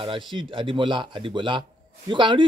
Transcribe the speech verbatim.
Rasheed Ademola Adegbola. You can read